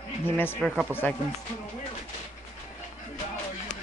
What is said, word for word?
He missed for a couple seconds.